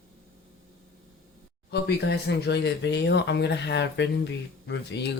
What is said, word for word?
Hope you guys enjoyed the video. I'm gonna have written re reviews